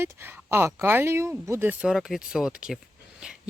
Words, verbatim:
а калію буде сорок відсотків.